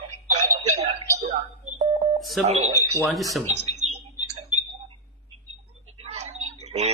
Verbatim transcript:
ስሙ ዋንጂ ስሙ